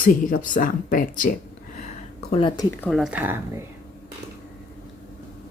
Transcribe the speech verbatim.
สี่กับสามแปดเจ็ดคนละทิศคนละทางเลย